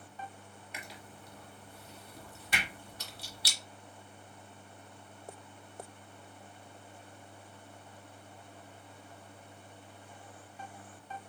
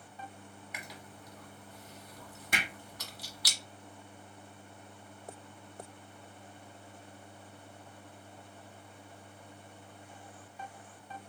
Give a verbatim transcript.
(no speech)